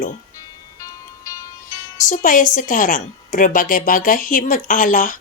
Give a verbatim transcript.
Supaya sekarang berbagai-bagai hikmat Allah